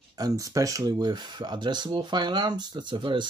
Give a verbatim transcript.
and especially with addressable firearms, that's a very